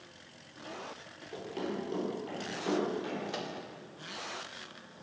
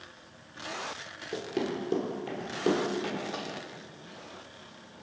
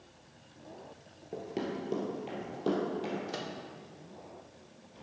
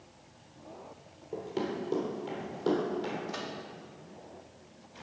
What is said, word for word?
(no speech)